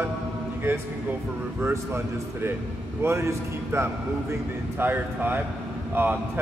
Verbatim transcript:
You guys can go for reverse lunges today. You want to just keep that moving the entire time. Um,